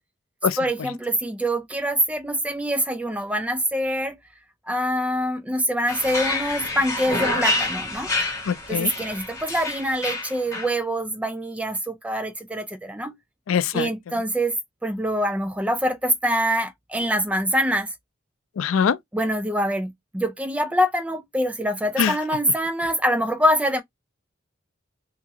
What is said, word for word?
Por Por supuesto. ejemplo, si yo quiero hacer, no sé, mi desayuno, van a ser, ah, no sé, van a ser unos panqués de plátano, ¿no? Entonces, Okey. ¿qué necesito? Pues la harina, leche, huevos, vainilla, azúcar, etcétera, etcétera, ¿no? Y Exacto. entonces, por ejemplo, a lo mejor la oferta está en las manzanas. Ajá. Bueno, digo, a ver, yo quería plátano, pero si la oferta está en las manzanas, a lo mejor puedo hacer de